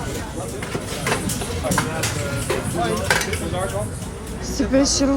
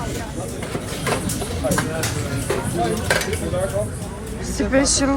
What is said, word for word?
Special